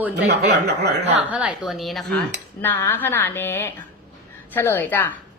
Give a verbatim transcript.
น้ำหนักเท่าไหร่น้ำหนักเท่าไหร่น้ำหนักเท่าไหร่ตัวนี้นะคะหนาขนาดนี้เฉลยจ้ะ